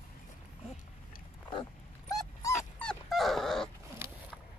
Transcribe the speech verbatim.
(no speech)